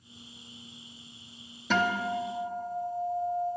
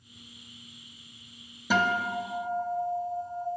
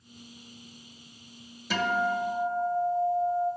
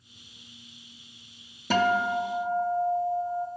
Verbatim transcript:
(no speech)